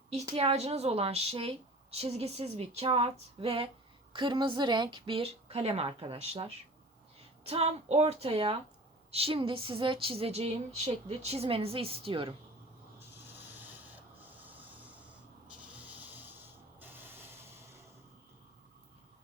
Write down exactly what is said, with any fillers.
ihtiyacınız olan şey çizgisiz bir kağıt ve kırmızı renk bir kalem arkadaşlar. Tam ortaya şimdi size çizeceğim şekli çizmenizi istiyorum.